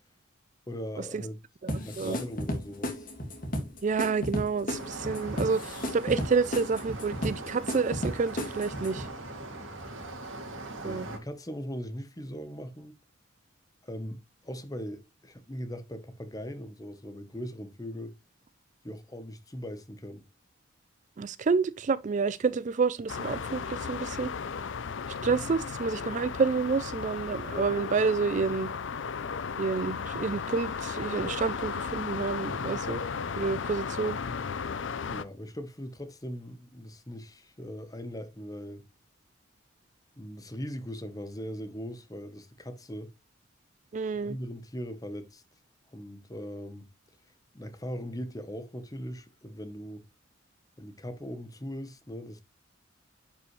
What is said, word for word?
Was Oder denkst halt du da? Erfahrung oder sowas. Ja, genau, das ist ein bisschen, also ich glaube echt tendenziell Sachen, wo die, die Katze essen könnte, vielleicht nicht. Ja, So. für die Katze muss man sich nicht viel Sorgen machen. Ähm, außer bei, ich habe mir gedacht, bei Papageien und sowas oder bei größeren Vögeln, die auch ordentlich zubeißen können. Das könnte klappen, ja. Ich könnte mir vorstellen, dass am Anfang jetzt so ein bisschen Stress ist, dass man sich noch einpendeln muss und dann, aber wenn beide so ihren, ihren, ihren Punkt, ihren Standpunkt gefunden haben, weißt du, ihre Position. Ja, aber ich glaube, ich würde trotzdem das nicht äh, einleiten, weil das Risiko ist einfach sehr, sehr groß, weil das eine Katze die Mhm. anderen Tiere verletzt. Und ähm, ein Aquarium geht ja auch natürlich, wenn du, wenn die Kappe oben zu ist, ne, das